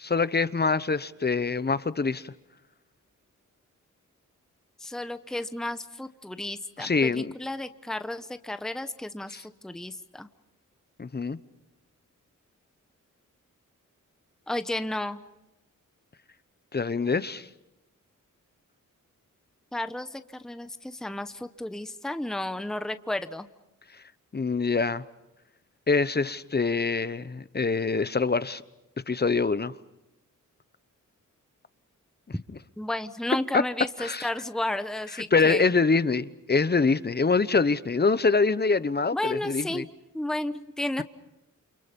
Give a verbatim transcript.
Solo que es más, este, más futurista. Solo que es más futurista. Sí. Película de carros de carreras que es más futurista. Ujú. Oye, no. ¿Te rindes? Carros de carreras que sea más futurista, no, no recuerdo. Mm, Ya. Es este. eh, Star Wars, episodio uno. Bueno, nunca me he visto Star Wars, así Pero es de que, Disney. Es de Disney. Hemos dicho Disney. No, no será Disney animado, pero es bueno, de Disney. sí, bueno, tiene